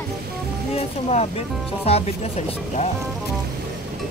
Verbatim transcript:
Hindi yan sumabit. Sasabit niya sa isda.